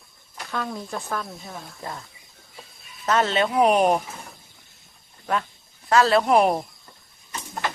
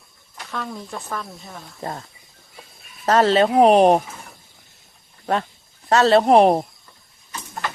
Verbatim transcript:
ข้างนี้จะสั้นใช่ไหมจ้ะสั้นแล้วห่อปะสั้นแล้วห่อ